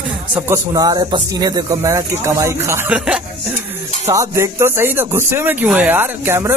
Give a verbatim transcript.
सबको सुना रहे, पसीने देखो, मेहनत की कमाई खा रहे। साहब देख तो सही, तो गुस्से में क्यों है यार कैमरे